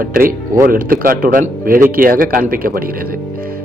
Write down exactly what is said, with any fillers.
பற்றி ஓர் எடுத்துக்காட்டுடன் வேடிக்கையாக காண்பிக்கப்படுகிறது.